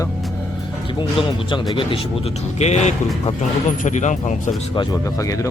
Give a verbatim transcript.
기본 구성은 문짝 네 개, 대시보드 두 개, 그리고 각종 소품 처리랑 방음 서비스까지 완벽하게 해드렸고